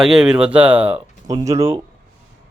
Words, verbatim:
అలాగే వీరి వద్ద పుంజులు,